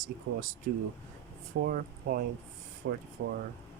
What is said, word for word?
equals to four point four four